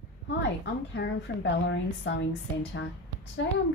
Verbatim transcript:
Hi, I'm Karen from Ballerine Sewing Centre. Today I'm